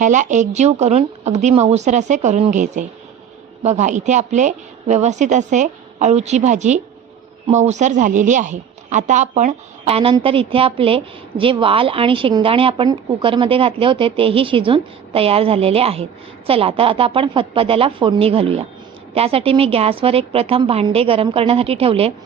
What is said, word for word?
ह्याला एकजीव करून अगदी मऊसर असे करून घ्यायचे। बघा इथे आपले व्यवस्थित असे अळूची भाजी मऊसर झालेली आहे। आता आपण त्यानंतर इथे आपले जे वाल आणि शेंगदाणे आपण कुकरमध्ये घातले होते तेही शिजून तयार झालेले आहेत। चला तर आता आपण फतफद्याला फोडणी घालूया। त्यासाठी मी गॅसवर एक प्रथम भांडे गरम करण्यासाठी ठेवले।